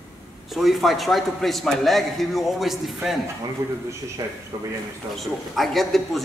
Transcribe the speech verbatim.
So if I try to place my leg, he will always defend. So I get the position.